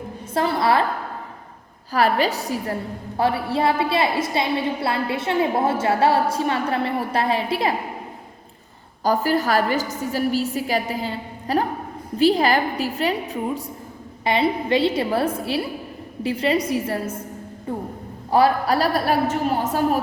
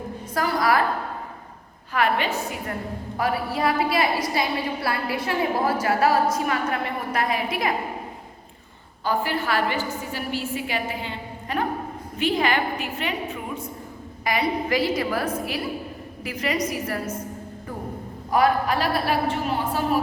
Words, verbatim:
Some are harvest season. और यहाँ पे क्या इस टाइम में जो प्लांटेशन है बहुत ज़्यादा अच्छी मात्रा में होता है, ठीक है। और फिर हार्वेस्ट सीजन भी इसे कहते हैं, है ना। We have different fruits and vegetables in different seasons to. और अलग अलग जो मौसम होता